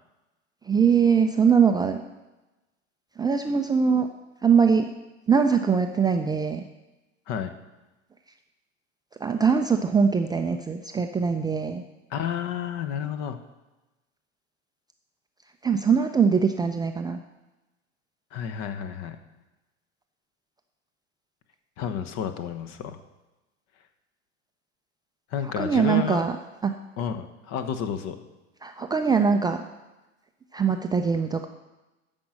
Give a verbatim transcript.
へえ、そんなのが、私もその、あんまり何作もやってないんで、はい。あ元祖と本家みたいなやつしかやってないんで、あー、なるほど。多分その後に出てきたんじゃないかな。はいはいはいはい。多分そうだと思いますわ。なんか他にはなん自分、か、あ、うん。あ、どうぞどうぞ。他にはなんか、ハマってたゲームとか。